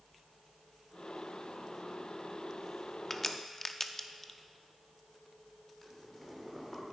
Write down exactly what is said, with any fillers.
(no speech)